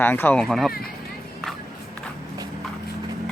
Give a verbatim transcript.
ทางเข้าของเขานะครับ